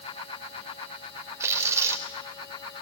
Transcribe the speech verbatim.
(no speech)